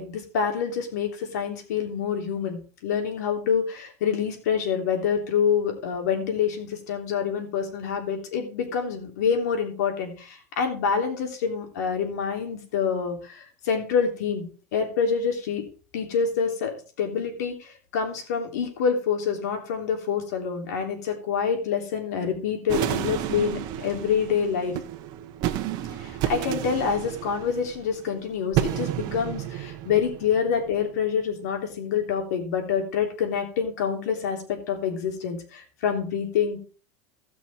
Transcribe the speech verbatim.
This parallel just makes the science feel more human. Learning how to release pressure, whether through uh, ventilation systems or even personal habits, it becomes way more important. And balance just rem- uh, reminds the central theme. Air pressure just re- teaches the s- stability comes from equal forces, not from the force alone. And it's a quiet lesson uh, repeated endlessly in everyday life. I can tell as this conversation just continues, it just becomes very clear that air pressure is not a single topic, but a thread connecting countless aspects of existence, from breathing